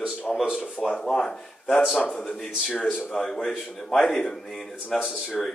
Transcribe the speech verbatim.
just almost a flat line. That's something that needs serious evaluation. It might even mean it's necessary